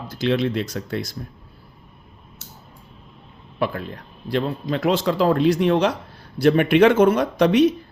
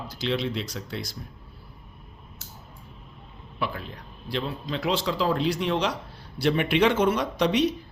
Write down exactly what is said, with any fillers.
आप क्लियरली देख सकते हैं इसमें, पकड़ लिया। जब मैं क्लोज करता हूँ रिलीज नहीं होगा, जब मैं ट्रिगर करूँगा तभी